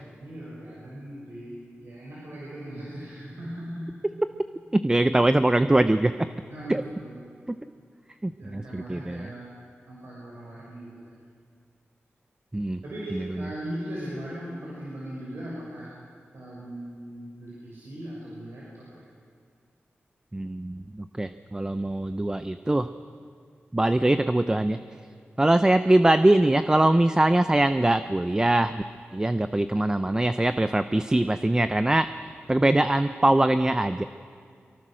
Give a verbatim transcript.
Nggak ketawain sama orang tua juga. Ya seperti itu. Mhm, bener bener. Mmm, oke. Kalau mau dua itu, balik lagi ke kebutuhannya. Kalau saya pribadi nih ya, kalau misalnya saya nggak kuliah, ya nggak pergi ke mana-mana ya saya prefer P C pastinya, karena perbedaan power-nya aja.